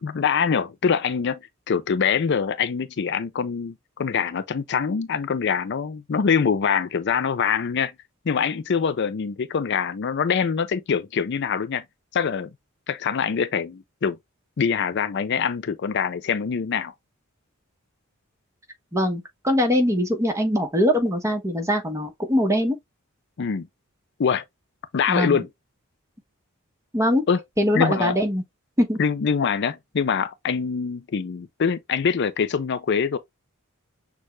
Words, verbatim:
đã nhở, tức là anh nhá, kiểu từ bé đến giờ anh mới chỉ ăn con con gà nó trắng trắng, ăn con gà nó nó hơi màu vàng, kiểu da nó vàng nha, nhưng mà anh cũng chưa bao giờ nhìn thấy con gà nó nó đen nó sẽ kiểu kiểu như nào đâu nha. Chắc là chắc chắn là anh sẽ phải kiểu đi Hà Giang và anh sẽ ăn thử con gà này xem nó như thế nào. Vâng, con gà đen thì ví dụ như là anh bỏ cái lớp đông nó ra thì là da của nó cũng màu đen ấy. Ừ. Ui, đã vậy Vâng, luôn. vâng, Ơi, thế nó nhưng gọi là gà mà đen mà. nhưng nhưng mà nhá, nhưng mà anh thì tức là anh biết là cái sông Nho Quế rồi,